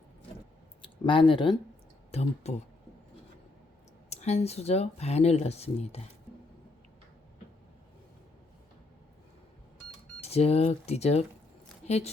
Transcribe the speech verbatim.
마늘은 듬뿍 한 수저 반을 넣습니다. 띠적띠적